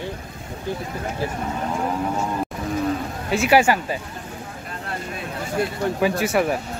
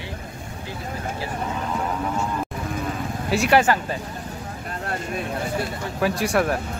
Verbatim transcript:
ह्याची काय सांगताय? पंचवीस हजार.